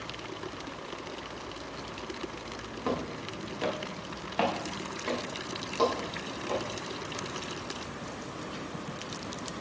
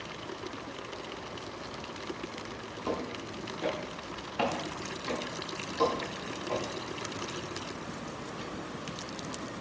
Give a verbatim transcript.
(no speech)